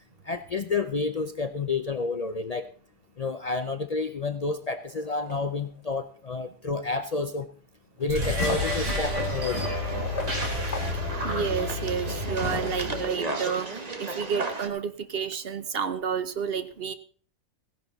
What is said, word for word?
And is there a way to escaping digital overload? Like, you know, ironically, even those practices are now being taught uh, through apps also. We need technology to stop technology. Yes, yes, you are like right. Uh, if we get a notification sound also, like we